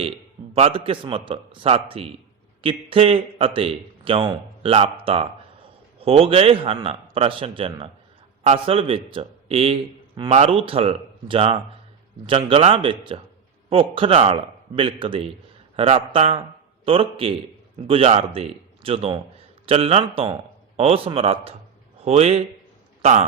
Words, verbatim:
ਬਦਕਿਸਮਤ ਸਾਥੀ ਕਿੱਥੇ ਅਤੇ ਕਿਉਂ ਲਾਪਤਾ ਹੋ ਗਏ ਹਨ? ਪ੍ਰਸ਼ਨ ਚਿੰਨ੍ਹ। ਅਸਲ ਵਿੱਚ ਇਹ ਮਾਰੂਥਲ ਜਾਂ ਜੰਗਲਾਂ ਵਿੱਚ ਭੁੱਖ ਨਾਲ ਬਿਲਕਦੇ, ਰਾਤਾਂ ਤੁਰ ਕੇ ਗੁਜ਼ਾਰਦੇ, ਜਦੋਂ ਚੱਲਣ ਤੋਂ ਅਸਮਰੱਥ ਹੋਏ ਤਾਂ